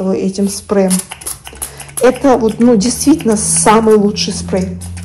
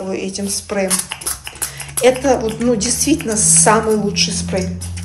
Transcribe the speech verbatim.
этим спреем. Это вот, ну, действительно самый лучший спрей.